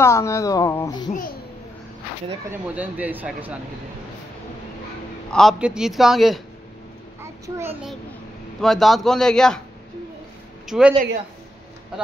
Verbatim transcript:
तो ये देखो जी मोजा ने दे साइकिल चलाने के लिए। आपके तीत कहाँ गए? चूहे ले गए। तुम्हारे दांत कौन ले गया? चूहे ले गया।